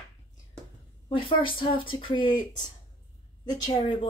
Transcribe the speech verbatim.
We first have to create the cherry blossom.